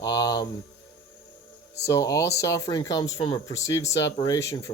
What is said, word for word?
Um, so all suffering comes from a perceived separation from